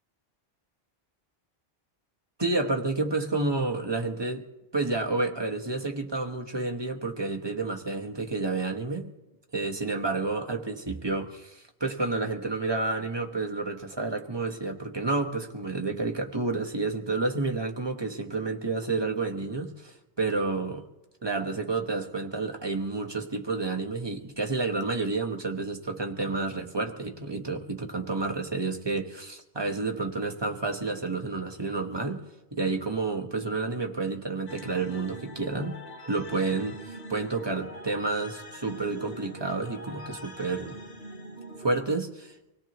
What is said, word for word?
Sí, aparte que pues como la gente, pues ya, obvi- a ver, eso ya se ha quitado mucho hoy en día porque ahorita hay demasiada gente que ya ve anime. Eh, sin embargo, al principio, pues cuando la gente no miraba anime o pues lo rechazaba, era como decía, porque no, pues como es de caricaturas y eso, entonces lo asimilaban como que simplemente iba a ser algo de niños, pero la verdad es que cuando te das cuenta hay muchos tipos de animes y casi la gran mayoría muchas veces tocan temas re fuertes y, to- y, to- y tocan temas re serios que a veces de pronto no es tan fácil hacerlos en una serie normal. Y ahí como pues uno en el anime puede literalmente crear el mundo que quieran. Lo pueden, pueden tocar temas súper complicados y como que súper fuertes.